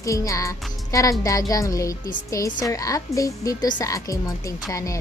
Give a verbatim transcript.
aking uh, karagdagang latest taser update dito sa aking munting channel.